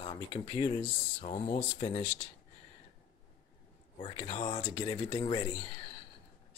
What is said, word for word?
Zombie computers almost finished. Working hard to get everything ready.